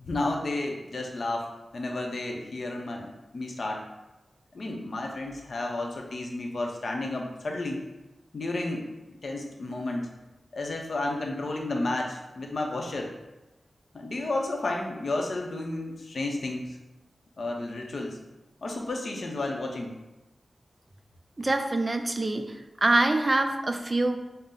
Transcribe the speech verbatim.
Now they just laugh whenever they hear my, me start. I mean, my friends have also teased me for standing up suddenly during tense moments, as if I'm controlling the match with my posture. Do you also find yourself doing strange things, or rituals, or superstitions while watching? Definitely, I have a few